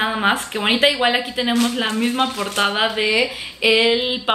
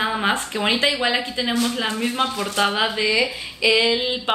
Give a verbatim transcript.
Nada más, qué bonita. Igual aquí tenemos la misma portada de el